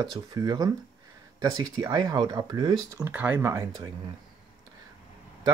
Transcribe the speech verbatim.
dazu führen, dass sich die Eihaut ablöst und Keime eindringen.